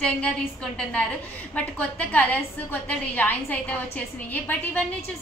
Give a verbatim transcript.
ఇష్టంగా తీసుకుంటున్నారు. బట్ కొత్త కలర్స్ కొత్త డిజైన్స్ అయితే వచ్చేసినాయి. బట్ ఇవన్నీ చూసి